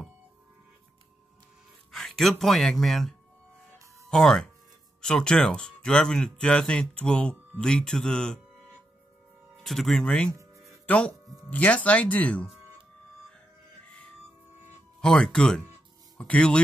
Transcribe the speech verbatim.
Good point, Eggman. Alright, so Tails, do you have any, do you think will lead to the to the Green Ring? Don't. Yes, I do. Alright, good. Okay, lead.